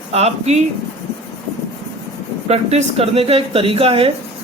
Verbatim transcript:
आपकी प्रैक्टिस करने का एक तरीका है